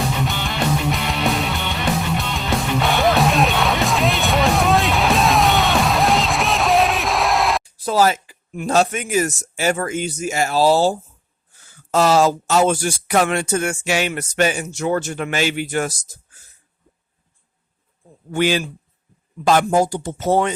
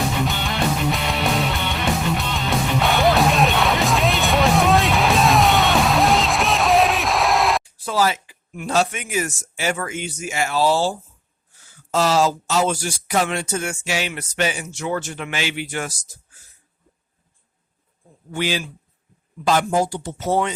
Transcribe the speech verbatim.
So, like, nothing is ever easy at all. Uh, I was just coming into this game expecting Georgia to maybe just win by multiple points.